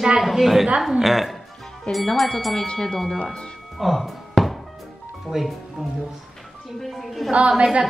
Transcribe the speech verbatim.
Ele dá muito. É. Ele não é totalmente redondo, eu acho. Ó. Oi, com Deus. Ó, mas agora